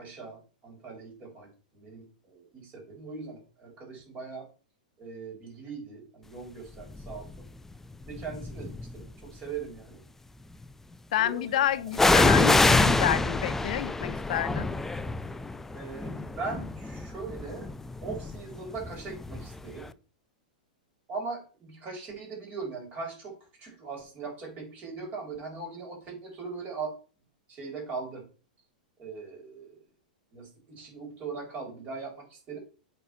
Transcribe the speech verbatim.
Aşağı Antalya'ya ilk defa gittim. Benim e, ilk seferim. O yüzden arkadaşım bayağı e, bilgiliydi. Hani yol gösterdi sağ olsun. Ve kendisi de işte çok severim yani. Sen bir daha gitmek isterdin peki? Gitmek isterdin. Ee, ben şöyle off season'da Kaş'a gitmek istedim. Ama birkaç şeyi de biliyorum yani. Kaş çok küçük aslında, yapacak pek bir şey de yok ama böyle hani o yine o tekne turu böyle şeyde kaldı. Ee, nasıl için ukde olarak kaldı. Bir daha yapmak isterim.